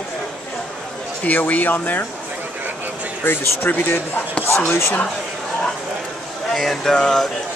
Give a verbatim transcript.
P O E on there. Very distributed solution. And uh,